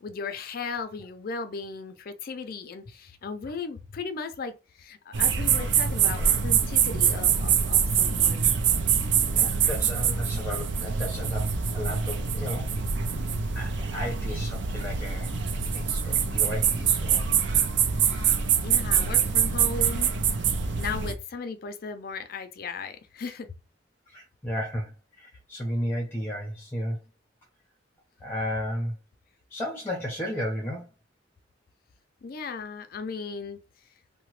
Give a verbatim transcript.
with your health, with your well-being, creativity, and and really pretty much like as we were talking about authenticity of, of, of someone. Yeah, that's a, that's a lot of, that's a lot, a lot of, you know, I, I feel something like a, it's enjoy, so. Yeah, work from home now with seventy percent more I T I. Yeah, so many I T Is, you know. Um, sounds like a serial, you know. Yeah, I mean,